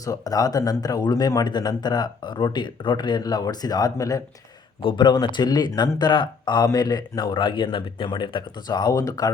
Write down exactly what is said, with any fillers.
So ಅದಾದ ನಂತರ ಉಳುಮೆ ಮಾಡಿದ ನಂತರ ರೋಟಿ ರೋಟರಿ ಎಲ್ಲ ಹೊಡೆಸಿದ ಆದಮೇಲೆ ಗೊಬ್ಬರವನ್ನು ಚೆಲ್ಲಿ ನಂತರ ಆಮೇಲೆ ನಾವು ರಾಗಿಯನ್ನು ಬಿತ್ತನೆ ಮಾಡಿರ್ತಕ್ಕಂಥದ್ದು. ಸೊ ಆ ಒಂದು ಕಾರಣ